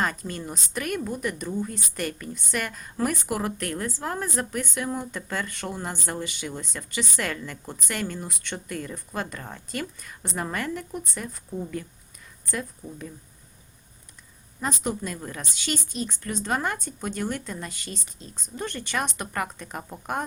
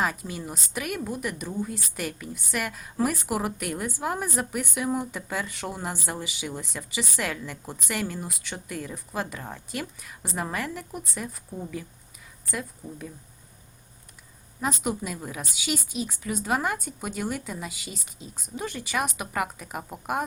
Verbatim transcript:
п'ять мінус три буде другий степінь. Все, ми скоротили з вами, записуємо тепер, що у нас залишилося. В чисельнику це мінус чотири в квадраті, в знаменнику це в кубі. Це в кубі. Наступний вираз. шість х плюс дванадцять поділити на шість х. Дуже часто практика показує,